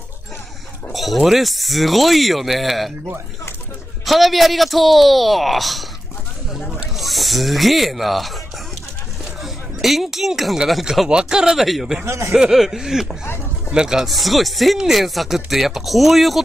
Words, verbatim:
これすごいよね。すごい。花火ありがとう。すげえな。遠近感がなんかわからないよね。なんかすごい千年咲くってやっぱこういうこと